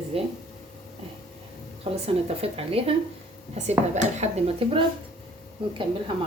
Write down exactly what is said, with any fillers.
ازاي خلاص انا طفيت عليها، هسيبها بقى لحد ما تبرد ونكملها مع